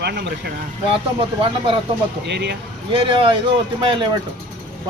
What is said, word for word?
Ward number ಎಷ್ಟು? ಹತ್ತೊಂಬತ್ತು, ward number ಹತ್ತೊಂಬತ್ತು. ಏರಿಯಾ ಏರಿಯಾ ಇದು ತಿಮ್ಮಯ್ಯ ಲೇಔಟ್.